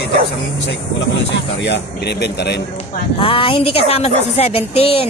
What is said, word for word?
Sa, sa, wala ka lang sa hektarya, binibenta rin. Ah, hindi kasama sa seventeen.